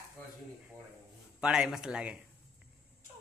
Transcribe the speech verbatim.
पढ़ाई मस्त लागे।